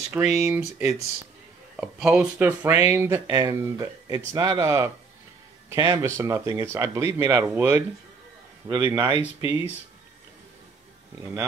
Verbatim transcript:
screams. It's a poster framed, and it's not a canvas or nothing. It's, I believe, made out of wood. Really nice piece, you know.